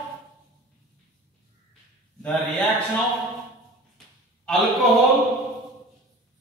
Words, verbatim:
the reaction of alcohol